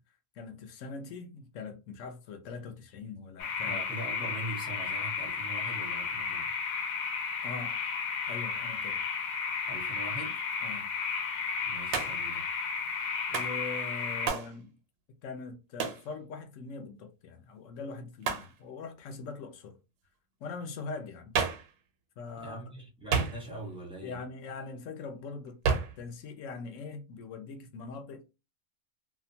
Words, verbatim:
كانت في سنتي، كانت مش عارف تلاتة وتسعين ولا كان كده اكبر مني بسنه زمان في ألفين وواحد ولا ألفين واتنين؟ اه ايوه انا كده. ألفين وواحد. اه ماشي تقريبا. وكانت فرق واحد في المية بالضبط يعني، او اقل واحد في المية، ورحت حاسبات الاقصر وانا من سوهاج يعني. ف يا عم ماشي، ما بعدناش قوي ولا ايه؟ يعني يعني الفكره برضه التنسيق يعني ايه بيوديك في مناطق